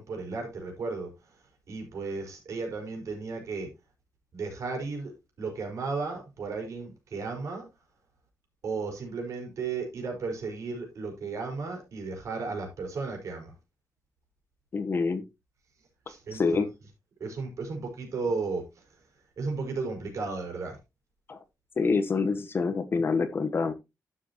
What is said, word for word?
por el arte, recuerdo. Y pues ella también tenía que dejar ir lo que amaba por alguien que ama o simplemente ir a perseguir lo que ama y dejar a las personas que ama. Ujú. Entonces, Sí, es un, es un poquito, es un poquito complicado, de verdad. sí, son decisiones a final de cuentas